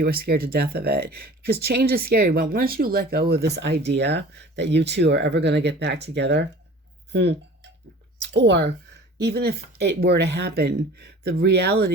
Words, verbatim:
You were scared to death of it because change is scary. When once you let go of this idea that you two are ever going to get back together, hmm, or even if it were to happen, the reality